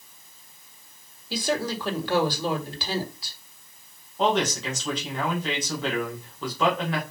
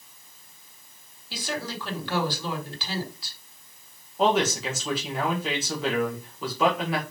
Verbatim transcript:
He certainly couldn't go as Lord Lieutenant. All this against which he now inveighed so bitterly was but a